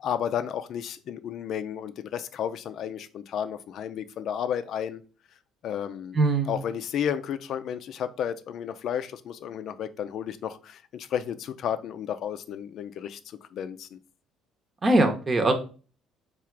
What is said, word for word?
aber dann auch nicht in Unmengen und den Rest kaufe ich dann eigentlich spontan auf'm Heimweg von der Arbeit ein. Ähm, auch Mhm. wenn ich sehe im Kühlschrank: „Mensch, ich habe da jetzt irgendwie noch Fleisch, das muss irgendwie noch weg“, dann hole ich noch entsprechende Zutaten, um daraus 'nen 'nen Gericht zu kredenzen. Ah ja, okay. Al